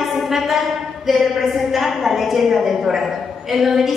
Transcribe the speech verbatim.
Se trata de representar la leyenda del Dorado, en donde